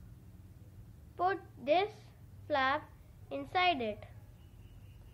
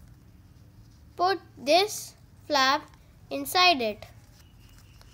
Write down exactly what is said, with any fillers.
Put this flap inside it.